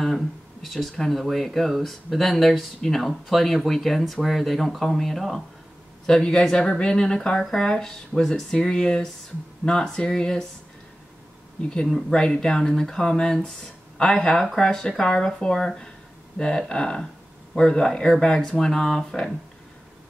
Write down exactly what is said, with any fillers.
Um, it's just kind of the way it goes. But then there's, you know, plenty of weekends where they don't call me at all. So have you guys ever been in a car crash? Was it serious? Not serious? You can write it down in the comments. I have crashed a car before that uh, where the airbags went off and